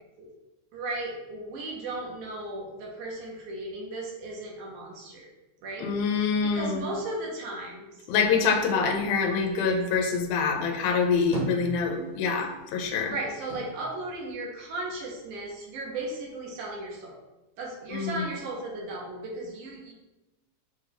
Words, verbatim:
right? We don't know the person creating this isn't a monster, right? Because Mm. most of the times, Like we talked about inherently good versus bad. Like, how do we really know? Yeah, for sure. right? So, like uploading your consciousness, you're basically selling your soul. That's you're selling your Mm. soul to the devil because you